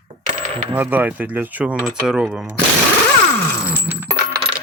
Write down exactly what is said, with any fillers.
Вгадайте, для чого ми це робимо?